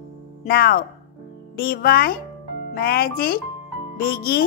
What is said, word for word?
Now, divine magic begins.